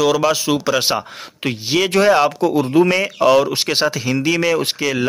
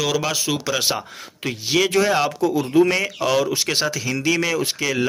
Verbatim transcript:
शोरबा, soup, रसा। तो ये जो है आपको उर्दू में और उसके साथ हिंदी में उसके